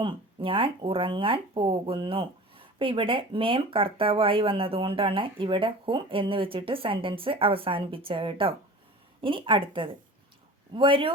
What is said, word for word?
ഞാൻ ഉറങ്ങാൻ പോകുന്നു. അപ്പോൾ ഇവിടെ മേം കർത്താവായി വന്നതുകൊണ്ടാണ് ഇവിടെ ഹും എന്ന് വെച്ചിട്ട് സെൻറ്റൻസ് അവസാനിപ്പിച്ചത് കേട്ടോ. ഇനി അടുത്തത്, വരൂ